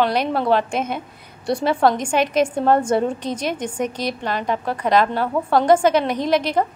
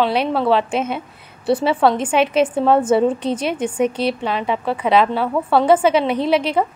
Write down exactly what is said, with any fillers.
Online मंगवाते हैं तो उसमें फंगीसाइड का इस्तेमाल ज़रूर कीजिए जिससे कि प्लांट आपका ख़राब ना हो। फंगस अगर नहीं लगेगा